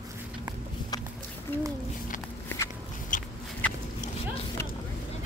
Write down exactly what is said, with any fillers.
Mm.